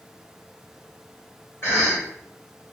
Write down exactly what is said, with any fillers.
(no speech)